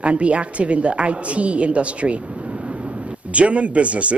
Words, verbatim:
and be active in the I T industry. German businesses